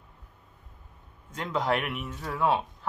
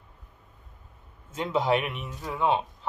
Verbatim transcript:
全部入る人数の